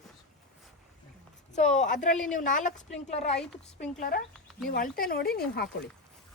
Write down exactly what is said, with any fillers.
So ಅದರಲ್ಲಿ ನೀವು ನಾಲ್ಕು ಸ್ಪ್ರಿಂಕ್ಲರ್ ಐದು ಸ್ಪ್ರಿಂಕ್ಲರ ನೀವು ಅಳತೆ ನೋಡಿ ನೀವು ಹಾಕೊಳ್ಳಿ.